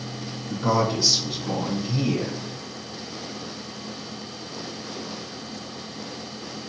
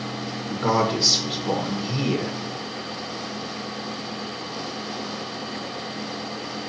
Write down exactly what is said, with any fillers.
The goddess was born here.